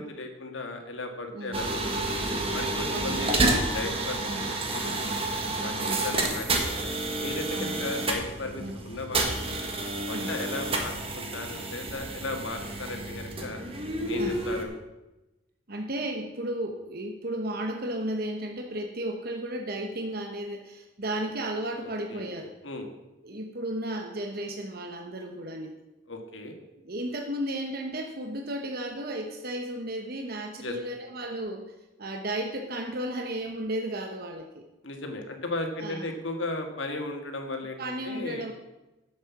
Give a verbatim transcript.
లేకుండా ఎలా పడితే అలా మరి కొంతమంది డైట్ పర్మిషన్ పాటిస్తారు. మీరైతే కనుక డైట్ పర్మిషన్ ఉన్నవాళ్ళు వంట ఎలా మార్చుకుంటారు లేదా ఎలా మారుస్తారంటే కనుక ఏం చెప్తారు? అంటే ఇప్పుడు ఇప్పుడు వాడుకలో ఉన్నది ఏంటంటే ప్రతి ఒక్కరు కూడా డైటింగ్ అనేది దానికి అలవాటు హ్మ్. పడిపోయారు. హ్మ్. ఇప్పుడున్న జనరేషన్ వాళ్ళందరూ కూడాని. ఓకే. ఇంతకుముందు ఏంటంటే ఫుడ్ తోటి గాదు ఎక్సర్‌సైజ్ ఉండేది. యెస్. నేచురల్‌గానే వాళ్ళు ఆహ్, డైట్ కంట్రోల్ అని ఏమి ఉండేది గాదు వాళ్ళకి. నిజమే. అంటే ఆ! వాళ్ళకేంటంటే ఎక్కువగా పని ఉండడం పని వల్లేంటంటే ఉండడం.